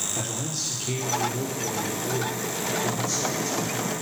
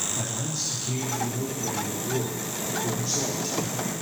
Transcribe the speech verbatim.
At once came the look of the